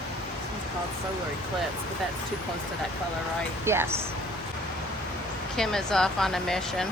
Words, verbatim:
This one's called Solar Eclipse, but that's too close to that color, right? Yes. Kim is off on a mission.